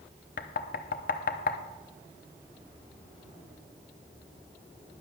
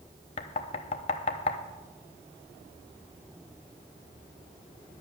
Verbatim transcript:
(no speech)